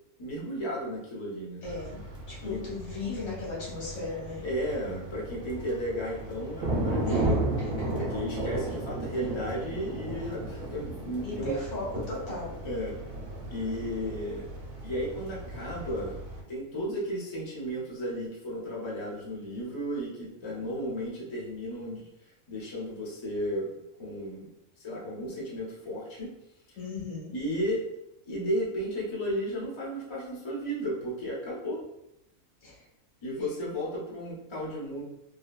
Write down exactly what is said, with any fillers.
mergulhado naquilo ali, né. É, tipo, tu vive naquela atmosfera, né. É, pra quem tem T D A H então, é que esquece de fato a realidade e hiperfoco total. É, e, e aí quando acaba, tem todos aqueles sentimentos ali que foram trabalhados no livro e que normalmente terminam deixando você com, sei lá, com algum sentimento forte. Uhum. E, e de repente aquilo ali já não faz mais parte da sua vida, porque acabou. E você volta para um tal de mundo